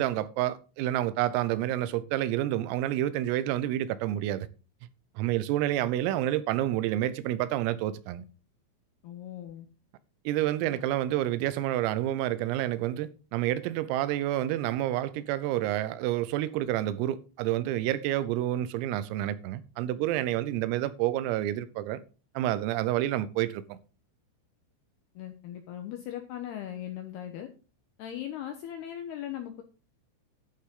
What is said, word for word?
அவங்க அப்பா, இல்லன்னா அவங்க தாத்தா அந்த மாரியான சொத்தெல்லாம் இருந்தும், அவங்களால இருபத்தி ஐந்து வயதுல வந்து வீடு கட்ட முடியாது. அமையல சூழ்நிலை அமையல. அவங்களாலயும் பண்ணவும் முடியல. முயற்சி பண்ணி பார்த்தா அவங்களால தோத்துட்டாங்க. ஓ! இது வந்து எனக்கெல்லாம் வந்து ஒரு வித்தியாசமான ஒரு அனுபவமா இருக்கிறனால, எனக்கு வந்து நம்ம எடுத்துட்ட பாதையோ வந்து நம்ம வாழ்க்கைக்காக ஒரு ஒரு சொல்லிக் குடுக்குற அந்த குரு, அது வந்து இயற்கையா குருன்னு சொல்லி நான் சொ நெனைப்பேங்க. அந்த குரு என்னைய வந்து இந்த மாரி தான் போகணும்னு எதிர்பார்க்கிறேன். நம்ம அத அந்த வழியில நம்ம போயிட்டுருக்கோம். அ கண்டிப்பா. ரொம்ப சிறப்பான எண்ணம் தான் இது. அ ஏன்னா சில நேரங்கள்ல நமக்கு